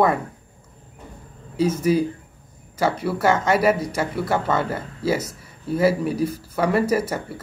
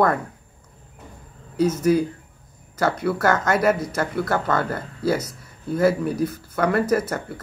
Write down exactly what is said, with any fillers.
One is the tapioca, either the tapioca powder. Yes, you heard me, the fermented tapioca